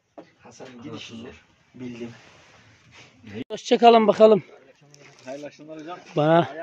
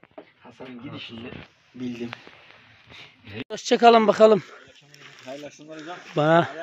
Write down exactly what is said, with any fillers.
Hasan'ın gidişini bildim. Hoşçakalın bakalım. Bana